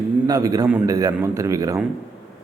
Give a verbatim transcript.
చిన్న విగ్రహం ఉండేది, హనుమంతుని విగ్రహం.